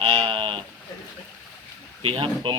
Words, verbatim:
uh, pihak